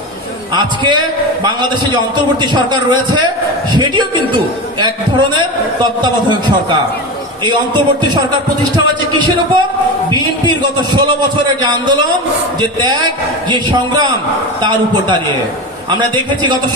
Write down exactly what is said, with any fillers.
আজকে বাংলাদেশে যে অন্তর্বর্তী সরকার রয়েছে সেটিও কিন্তু এক ধরনের তত্ত্বাবধায়ক সরকার। এই অন্তর্বর্তী সরকার প্রতিষ্ঠা হয়েছে কিসের উপর? বিএনপির গত ষোলো বছরের যে আন্দোলন, যে ত্যাগ, যে সংগ্রাম, তার উপর দাঁড়িয়ে। আমরা দেখেছি গত